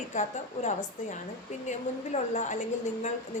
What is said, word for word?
ാത്ത ഒരവസ്ഥയാണ്. പിന്നെ മുൻപിലുള്ള അല്ലെങ്കിൽ നിങ്ങൾ